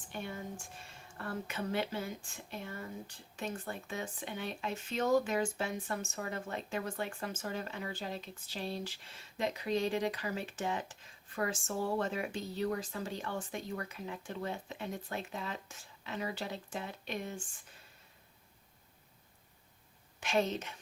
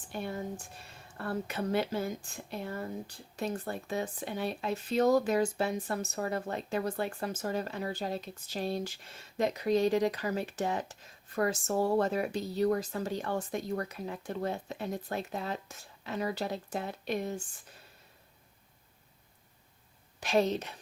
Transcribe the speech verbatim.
and um, commitment and things like this. And I, I feel there's been some sort of like, there was like some sort of energetic exchange that created a karmic debt for a soul, whether it be you or somebody else that you were connected with. And it's like that energetic debt is paid.